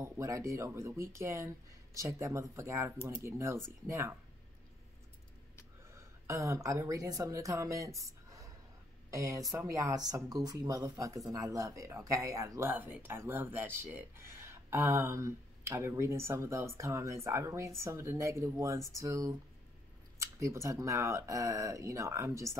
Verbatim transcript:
what I did over the weekend. Check that motherfucker out if you want to get nosy. Now, um, I've been reading some of the comments, and some of y'all are some goofy motherfuckers, and I love it, okay? I love it. I love that shit. Um, I've been reading some of those comments. I've been reading some of the negative ones, too. People talking about, uh, you know, I'm just